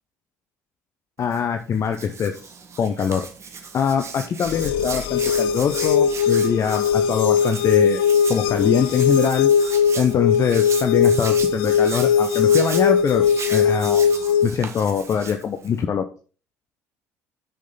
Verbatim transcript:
Ah, qué mal que estés con calor. Ah, aquí también está bastante caluroso, yo diría ha estado bastante como caliente en general, entonces también ha estado súper de calor, aunque me fui a bañar, pero eh, me siento todavía como con mucho calor.